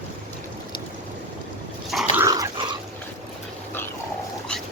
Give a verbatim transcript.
(no speech)